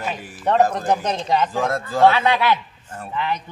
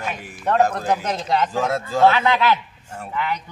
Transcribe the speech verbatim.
जोरात जोरात